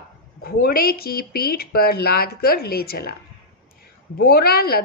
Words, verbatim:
घोड़े की पीठ पर लादकर ले चला। बोरा